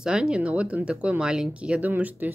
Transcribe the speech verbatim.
Саня, но вот он такой маленький. Я думаю, что